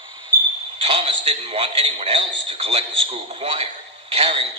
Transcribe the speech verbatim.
Thomas didn't want anyone else to collect the school choir, carrying